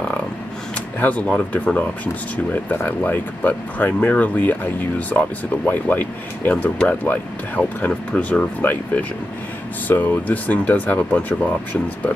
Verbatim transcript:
Um, it has a lot of different options to it that I like, but primarily I use obviously the white light and the red light to help kind of preserve night vision. So this thing does have a bunch of options, but